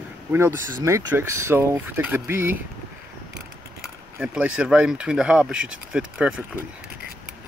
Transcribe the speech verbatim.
We know this is matrix, so if we take the B and place it right in between the hub, it should fit perfectly.